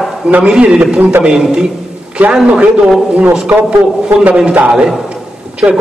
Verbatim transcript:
una miriade di appuntamenti che hanno, credo, uno scopo fondamentale, cioè